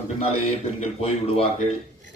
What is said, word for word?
பின்னாலேயே பெண்கள் போய்விடுவார்கள்